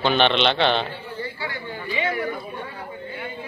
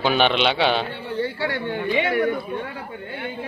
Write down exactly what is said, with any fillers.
కొన్నరలాగా